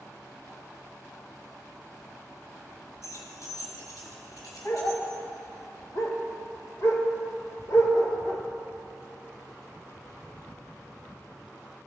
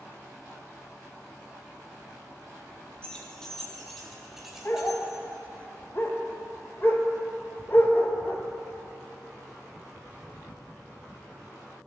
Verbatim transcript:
(no speech)